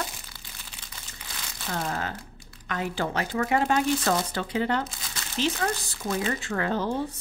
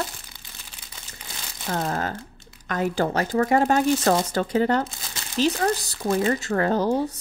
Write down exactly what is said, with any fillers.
Uh, I don't like to work out of baggies, so I'll still kit it up. These are square drills.